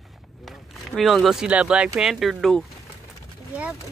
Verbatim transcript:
We gonna go see that Black Panther dude. Yep.